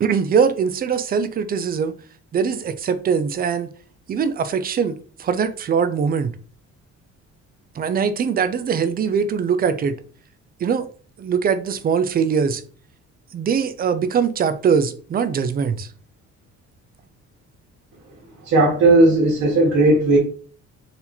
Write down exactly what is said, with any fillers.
Here, instead of self criticism, there is acceptance and even affection for that flawed moment. And I think that is the healthy way to look at it. You know, look at the small failures. They uh, become chapters, not judgments. Chapters is such a great way.